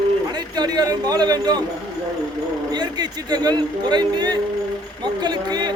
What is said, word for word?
அனைத்து அடியாரும் வாழ வேண்டும். இயற்கை சீற்றங்கள் குறைந்து மக்களுக்கு